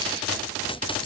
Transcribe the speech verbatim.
(no speech)